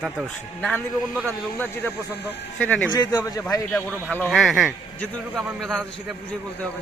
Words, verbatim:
না নিবে অন্যটা নিবে, ওনার যেটা পছন্দ সেটা নিবে, বুঝাইতে হবে যে ভাই এটা করে ভালো হবে, যেটুকু আমার মেধা আছে সেটা বুঝে বলতে হবে।